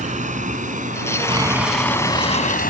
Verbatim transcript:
(no speech)